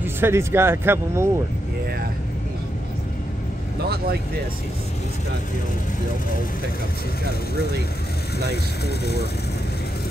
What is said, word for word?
You said he's got a couple more. Yeah. Not like this. He's he's got the old the old pickups. He's got a really nice four door